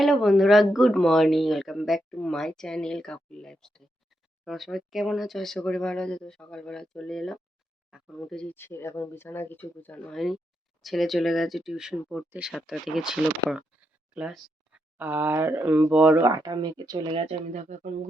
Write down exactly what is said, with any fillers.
Hello বন্ধুরা, good morning. Welcome back to my channel কাকুর lifestyle. তোমরা সবাই কেমন আছো? আশা করি ভালো আছো। তো সকালবেলা চলে এলাম, এখন উঠেছি। এখন বিছানা কিছু গুছানো হয়নি, ছেলে চলে গেছে টিউশন পড়তে, সাতটা থেকে ছিল ক্লাস। আর বড় আটা মেখে চলে গেছে, আমি দেখো এখন